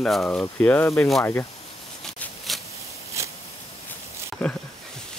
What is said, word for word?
ở phía bên ngoài kia.